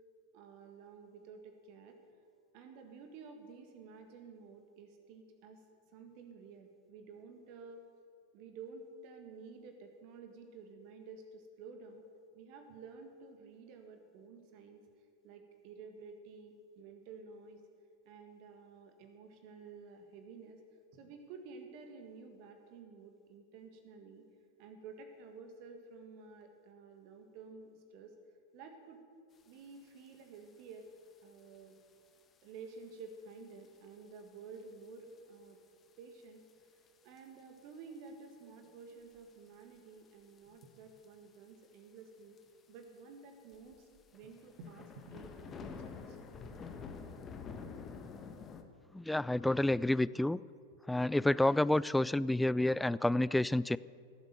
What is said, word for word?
uh, long without a care. And the beauty of these imagine mode is teach us something real. We don't uh, we don't uh, need a technology to remind us to slow down. We have learned to read our own signs like irritability, mental noise, and uh, emotional uh, heaviness. So we could enter a new battery mode intentionally and protect ourselves from uh, uh, long-term stress. Life could be feel healthier, uh, relationship kinder, and the world more uh, patient, and uh, proving that the smart versions of humanity and not that one runs endlessly, but one that knows when to fast break and recharge. Yeah, I totally agree with you. And if I talk about social behavior and communication change,